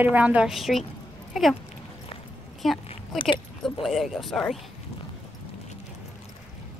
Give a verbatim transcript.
around our street. Here you go. Can't click it. Good boy. There you go. Sorry.